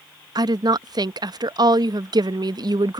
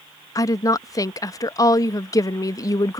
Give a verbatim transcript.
I did not think, after all you have given me, that you would